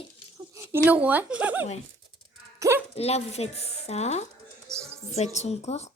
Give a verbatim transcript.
mille euros, hein. Ouais. Que? Là, vous faites ça. Vous faites son corps